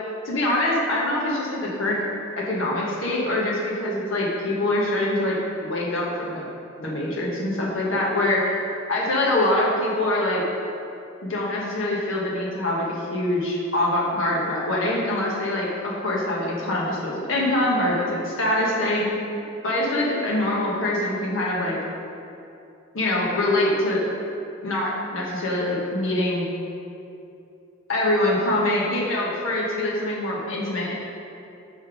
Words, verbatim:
To be honest, I don't know if it's just, like, the current economic state or just because it's, like, people are starting to, like, wake up from, like, the Matrix and stuff like that, where I feel like a lot of people are, like don't necessarily feel the need to have, like, a huge avant-garde we wedding unless they, like, of course, have, like, a ton of disposable income or if it's, like, a status thing. But I just feel like a normal person can kind of, like, you know, relate to not necessarily, like, needing everyone coming, you know, for it to be, like, something more intimate.